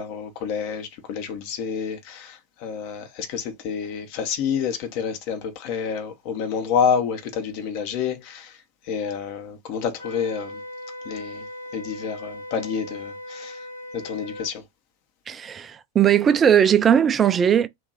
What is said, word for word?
au collège, du collège au lycée? Euh, est-ce que c'était facile? Est-ce que tu es resté à peu près au au même endroit ou est-ce que tu as dû déménager? Et euh, comment tu as trouvé euh, les, les divers euh, paliers de, de ton éducation? Bah écoute, euh, j'ai quand même changé.